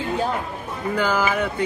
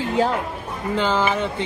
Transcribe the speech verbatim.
No, I don't think